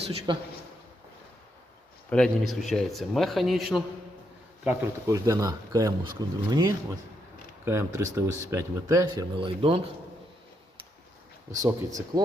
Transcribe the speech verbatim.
Місочка. Передній міст включається механічно. Трактор також йде на ка ем-овському двигуні. ка ем триста вісімдесят п'ять ве те, фірми Лайдон. Високий циклон.